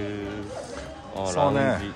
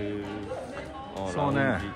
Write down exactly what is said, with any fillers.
そうね。